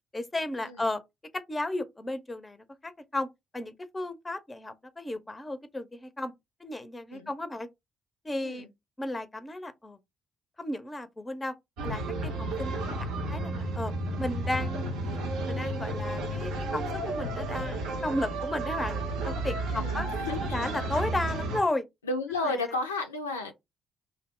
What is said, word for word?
để xem là, Ừm. ờ, cái cách giáo dục ở bên trường này nó có khác hay không? Và những cái phương pháp dạy học nó có hiệu quả hơn cái trường kia hay không? Nó nhẹ nhàng hay Ừm. không á bạn? Thì Ừm. mình lại cảm thấy là, ờ, không những là phụ huynh đâu, mà là các em học sinh cũng cảm thấy rằng là, ờ, mình đang mình đang, gọi là, cái cái công sức của mình nó đang cái công lực của mình á bạn, trong cái việc học á, nó đã là tối đa lắm rồi. Đúng Nên rồi, nó là có hạn thôi mà.